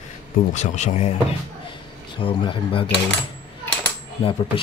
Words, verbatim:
bubuksan ko siya ngayon. So malaking bagay na